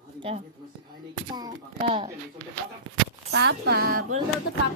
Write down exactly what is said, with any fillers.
Papa, बोल दो तो पापा।